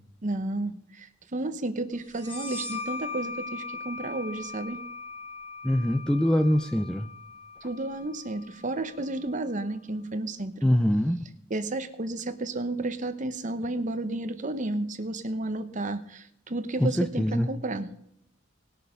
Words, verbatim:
Não. Tô falando assim, que eu tive que fazer uma lista de tanta coisa que eu tive que comprar hoje, sabe? Uhum, tudo lá no centro. Tudo lá no centro. Fora as coisas do bazar, né? Que não foi no centro. Uhum. E essas coisas, se a pessoa não prestar atenção, vai embora o dinheiro todinho. Se você não anotar tudo que Com você tem para certeza. comprar.